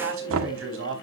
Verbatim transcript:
Passenger off.